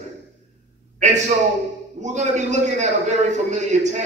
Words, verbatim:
And so we're going to be looking at a very familiar text.